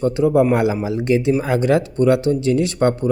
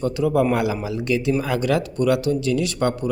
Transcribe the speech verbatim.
পত্র বা মালামাল। গেদিম আগ্রাত পুরাতন জিনিস বা